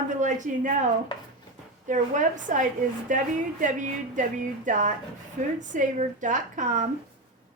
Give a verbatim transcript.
To let you know, their website is w w w dot food saver dot com.